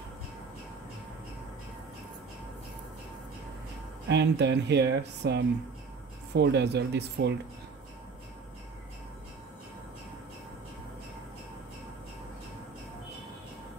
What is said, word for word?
And then here some fold as well, this fold.